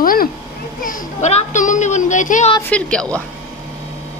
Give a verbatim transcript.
है ना। और आप तो मम्मी बन गए थे, आप फिर क्या हुआ?